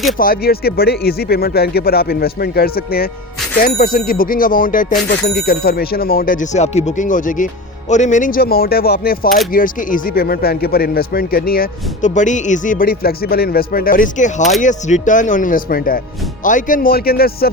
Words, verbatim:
कि five years के बड़े इजी पेमेंट प्लान के ऊपर आप इन्वेस्टमेंट कर सकते हैं। टेन परसेंट की बुकिंग अमाउंट है, टेन परसेंट की कंफर्मेशन अमाउंट है जिससे आपकी बुकिंग हो जाएगी और रिमेनिंग जो अमाउंट है वो आपने फाइव इयर्स के इजी पेमेंट प्लान के ऊपर इन्वेस्टमेंट करनी है। तो बड़ी इजी, बड़ी फ्लेक्सिबल इन्वेस्टमेंट है और इसके हाईएस्ट रिटर्न ऑन इन्वेस्टमेंट है। आइकन मॉल के अंदर सब